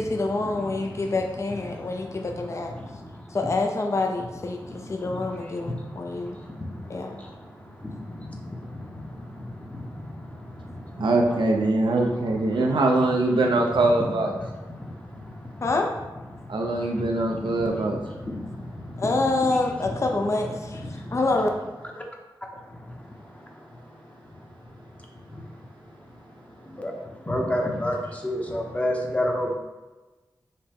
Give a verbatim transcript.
see the room when you get back in, when you get back in the app. So add somebody so you can see the room again when you, yeah. Okay then, okay then. And how long you been on Clubhouse? Huh? How long you been on Clubhouse? Um, a couple months. How long? Bro got a doctor suit so fast, he got a whole